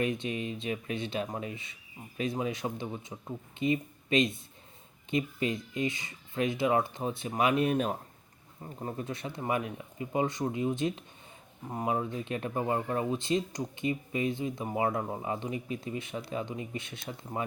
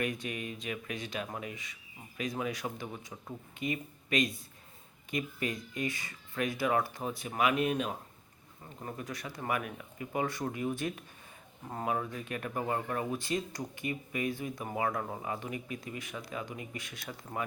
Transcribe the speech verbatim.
Page, এই যে পেজটা মানে পেজ মানে শব্দগুচ্ছ, to keep page, keep page এই ফ্রেজটার অর্থ হচ্ছে মানিয়ে নেওয়া, কোনো কিছুর সাথে মানিয়ে নেওয়া। পিপল শুড ইউজ ইট, মানুষদেরকে এটা ব্যবহার করা উচিত। To keep page with the modern world, আধুনিক পৃথিবীর সাথে, আধুনিক বিশ্বের সাথে